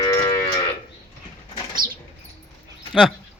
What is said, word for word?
Ah.